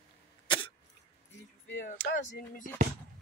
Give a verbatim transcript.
Et je fais, euh, bah, c'est une musique